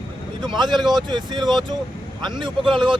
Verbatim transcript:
ఇటు మాదిగలు కావచ్చు, ఎస్సీలు కావచ్చు, అన్ని ఉపకులాలు కావచ్చు